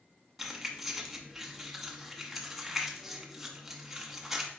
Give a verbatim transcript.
(no speech)